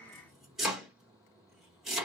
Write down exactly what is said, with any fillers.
(no speech)